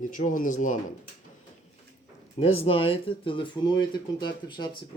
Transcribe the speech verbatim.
Нічого не зламано. Не знаєте, телефонуєте, контакти в шапці.